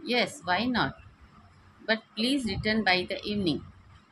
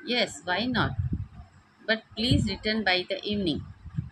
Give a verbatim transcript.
Yes, why not? But please return by the evening.